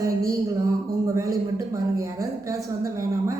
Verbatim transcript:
நீங்களும் உங்கள் வேலையை மட்டும் பாருங்கள். யாராவது பேச வந்தால் வேணாமா?